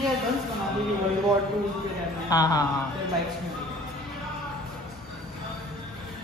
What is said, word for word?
हाँ हाँ हाँ।